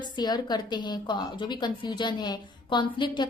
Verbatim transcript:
share करते हैं, जो भी कंफ्यूजन है, कॉन्फ्लिक्ट है